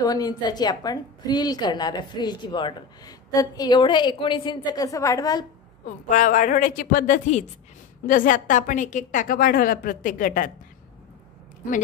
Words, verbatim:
दोन इंचाची आपण फ्रिल करणार आहे, फ्रिलची बॉर्डर. तर एवढं एकोणीस इंच कसं वाढवाल, वाढवण्याची पद्धत हीच, जसे आत्ता आपण एक एक टाका वाढवला प्रत्येक गटात. म्हणजे